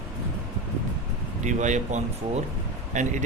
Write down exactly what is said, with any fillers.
dy upon four, and it